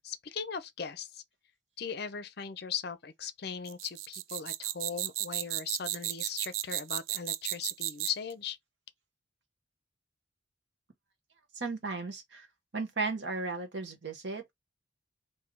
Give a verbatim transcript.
Speaking of guests, do you ever find yourself explaining to people at home why you're suddenly stricter about electricity usage? Sometimes, when friends or relatives visit,